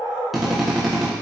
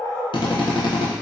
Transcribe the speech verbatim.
(no speech)